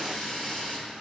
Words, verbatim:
(no speech)